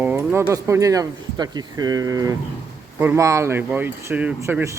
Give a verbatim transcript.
No do spełnienia takich formalnych, bo i przy przemieszczaniu